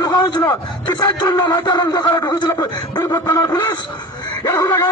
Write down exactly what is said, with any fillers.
ঢোকা হয়েছিল কিসের জন্য লাইটার রং দোকানে ঢুকেছিল বিলপুর থানার পুলিশ। এরকম